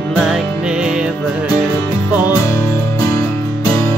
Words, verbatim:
like never before.